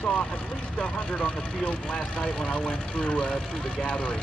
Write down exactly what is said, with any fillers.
saw at least a hundred on the field last night when I went through uh, through the gathering.